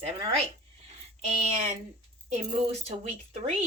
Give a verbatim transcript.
seven or eight. And it moves to week three